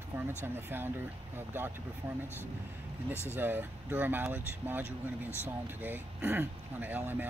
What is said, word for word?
Performance. I'm the founder of Doctor Performance, and this is a Duramileage module we're going to be installing today on an L M L